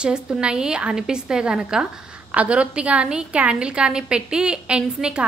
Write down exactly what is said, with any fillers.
చేస్తున్నాయి అనిపిస్తే గనక అగరొత్తి కానీ క్యాండిల్ కానీ పెట్టి ఎండ్స్ని